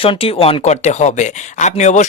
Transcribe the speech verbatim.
অপশনটি অন করতে হবে। আপনি অবশ্যই